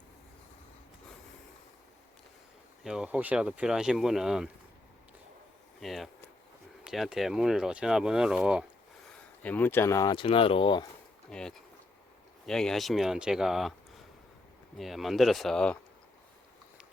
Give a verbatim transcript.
요 혹시라도 필요하신 분은 예, 저한테 문의로 전화번호로 예, 문자나 전화로 예, 이야기하시면 제가 예, 만들어서